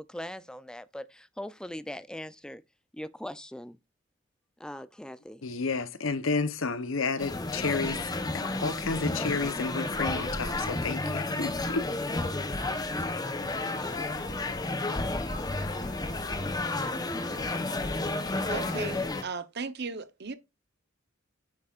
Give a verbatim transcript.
class on that, but hopefully that answered your question, uh, Kathy. Yes, and then some. You added cherries, all kinds of cherries and whipped cream on top, so thank you. Uh, thank you. You